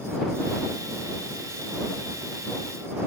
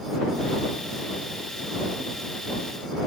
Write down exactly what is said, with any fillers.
(no speech)